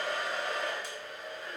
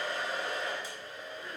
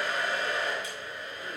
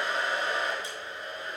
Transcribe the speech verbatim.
(no speech)